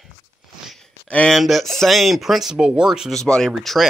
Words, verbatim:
And that same principle works with just about every trap.